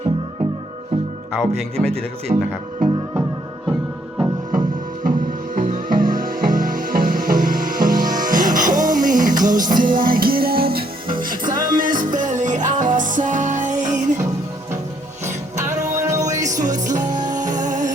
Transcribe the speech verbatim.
เอาเพลงที่ไม่ติดลิขสิทธิ์นะครับClose till I get up. Time is barely on our side. I don't wanna waste what's left.